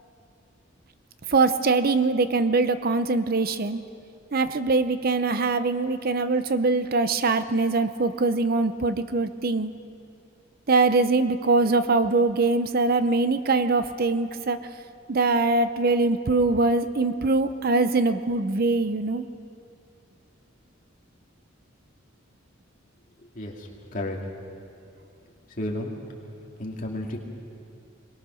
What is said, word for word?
For studying they can build a concentration. After play we can uh, having we can also build a sharpness and focusing on particular thing. That is in because of outdoor games there are many kind of things uh, that will improve us improve us in a good way, you know. Yes, correct. So, you know, in community